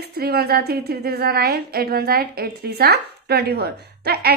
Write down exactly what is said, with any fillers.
Three one जा three, three three जा nine, eight one जा एट, एट थ्री जा ट्वेंटी फोर। तो